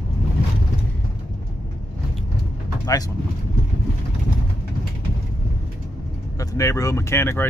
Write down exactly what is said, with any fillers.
Nice one. Got the neighborhood mechanic right